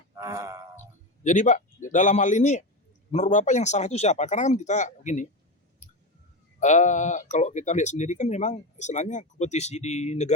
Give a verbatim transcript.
Nah, jadi Pak, dalam hal ini menurut Bapak yang salah itu siapa? Karena kan kita begini, uh, kalau kita lihat sendiri kan memang istilahnya kompetisi di negara